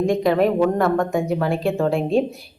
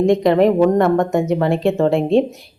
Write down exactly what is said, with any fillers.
வெள்ளிக்கிழமை ஒன்று ஐம்பத்தஞ்சு மணிக்கு தொடங்கி